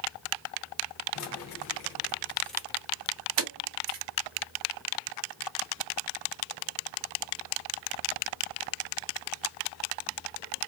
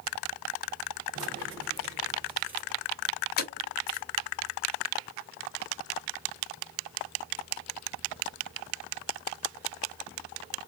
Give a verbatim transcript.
(no speech)